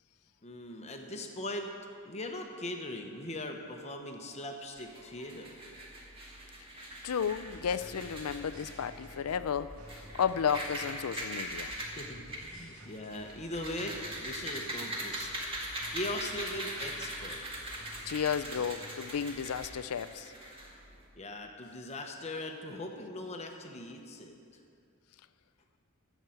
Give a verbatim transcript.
Hmm, at this point, we are not catering, we are performing slapstick theater. True, guests will remember this party forever or block us on social media. Yeah, either way, mission accomplished. Chaos level expert. Cheers, bro, to being disaster chefs. Yeah, to disaster and to hoping no one actually eats it.